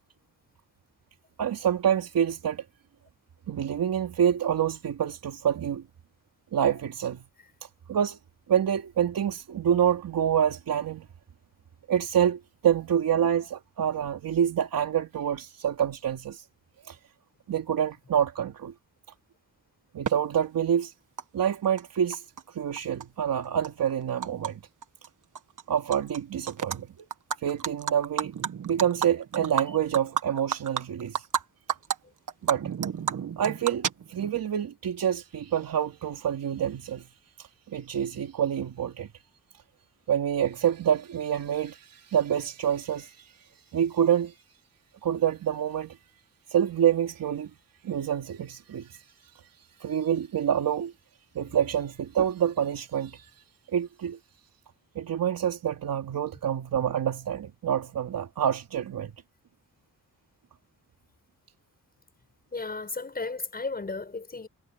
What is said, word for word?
I sometimes feels that believing in faith allows people to forgive life itself. Because when they when things do not go as planned, it's helped them to realize or uh, release the anger towards circumstances they couldn't not control. Without that beliefs, life might feel crucial or uh, unfair in a moment of a deep disappointment. Faith in the way becomes a, a language of emotional release. But I feel free will will teach us people how to forgive themselves, which is equally important. When we accept that we have made the best choices, we couldn't could at the moment self-blaming slowly loosens its grips. Free will will allow reflections without the punishment. It it reminds us that the growth comes from understanding, not from the harsh judgment. Yeah, sometimes I wonder if the